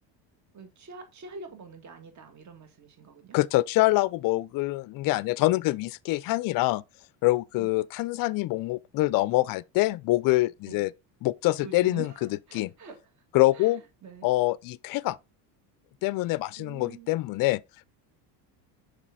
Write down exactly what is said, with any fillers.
왜 취하 취하려고 먹는 게 아니다 뭐 이런 말씀이신 거군요? 그쵸. 취하려고 먹은 게 아니라 저는 그 위스키의 향이랑 그리고 음. 그 탄산이 목을 넘어갈 때 목을 네. 이제 목젖을 음. 때리는 그 느낌 그러고 네. 어 이 쾌감 때문에 마시는 거기 음. 때문에